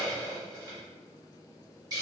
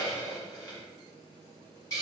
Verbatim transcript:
(no speech)